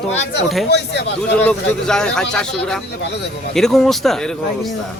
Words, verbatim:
ওঠে দুজন লোক যদি যায় চারশো গ্রাম এরকম অবস্থা এরকম অবস্থা